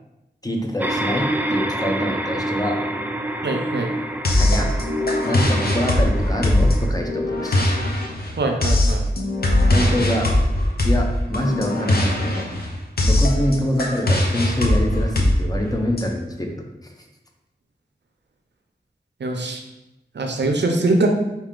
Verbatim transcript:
聞いてたりしないっていう聞かれたのに対しては、うんうん、なんか、何か心当たりとかあるのとか一言でした。はいはいはい。大体が、いや、マジでわからないけど、露骨に遠ざかるから先生やりづらすぎて割とメンタルに来てると。よし、明日予習するか。